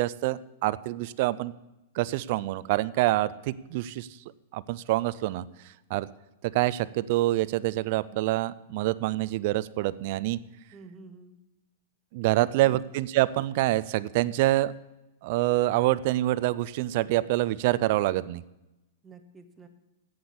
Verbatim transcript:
जास्त आर्थिकदृष्ट्या आपण कसे स्ट्राँग बनू? कारण काय आर्थिक दृष्टी स आपण स्ट्राँग असलो ना, आर तर काय शक्यतो याच्या त्याच्याकडे आपल्याला मदत मागण्याची गरज पडत नाही आणि हं, हं, हं. घरातल्या व्यक्तींची आपण काय आहे सग त्यांच्या अ, आवडत्या-निवडत्या गोष्टींसाठी आपल्याला विचार करावा लागत नाही. नक्कीच, नक्की.